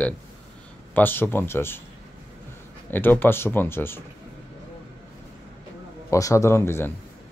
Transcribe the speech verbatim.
পাঁচশো পঞ্চাশ, এটাও পাঁচশো পঞ্চাশ। অসাধারণ ডিজাইন।